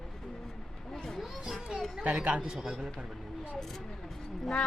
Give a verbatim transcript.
তাহলে কালকে সকালবেলা পারবেন না?